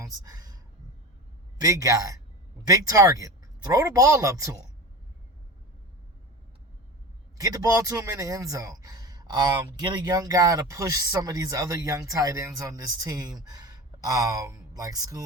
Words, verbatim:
big guy, big target. Throw the ball up to him. Get the ball to him in the end zone. Um, get a young guy to push some of these other young tight ends on this team, um, like School.